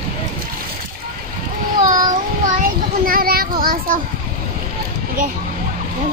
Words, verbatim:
Wow, wow, ito kunara ako aso. Sige.